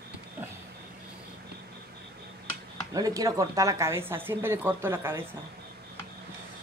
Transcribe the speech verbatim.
No le quiero cortar la cabeza, siempre le corto la cabeza.